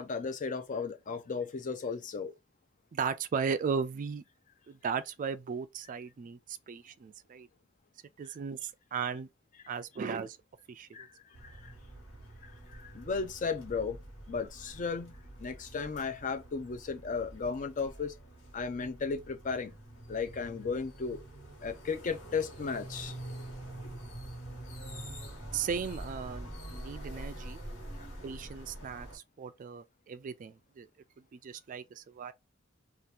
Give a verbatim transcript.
other side of of the, of the officers also. That's why uh, we that's why both side needs patience, right? Citizens and as well as officials. Well said, bro. But still, next time I have to visit a government office, I am mentally preparing like I am going to a cricket test match. Same, um, need energy, patience, snacks, water, everything. It it would be just like a survival.